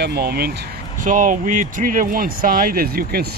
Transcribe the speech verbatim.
A moment. So we treated one side, as you can see.